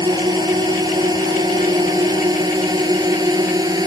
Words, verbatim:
(no speech)